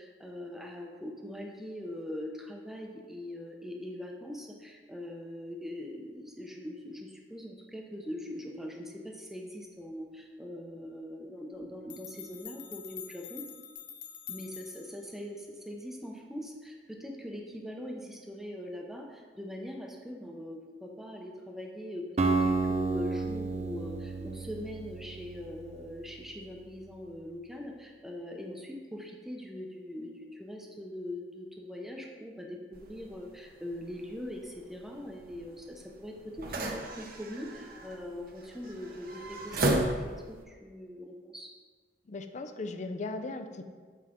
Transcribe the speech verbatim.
heu, à pour pour allier, heu, travail et heu et et vacances, heu et je je je suppose en tout cas que je je enfin, je ne sais pas si ça existe en, heu, dans dans dans dans ces zones-là, Corée ou Japon, mais ça ça ça ça e ça existe en France. Peut-être que l'équivalent existerait, heu, là-bas, de manière à ce que, ben, heu, pourquoi pas aller travailler, heu, peut-être quelques, heu, jours ou, heu, ou semaines chez, heu, chez chez un paysan, heu, local, heu et ensuite profiter du du du du reste de de ton voyage pour, bah, découvrir, heu heu, les lieux et cetera et heu, ça ça pourrait être peut-être une sorte de compromis, heu, en fonction de de de tes possibilités. Qu'est-ce que tu en penses? Beh, je pense que je vais regarder un petit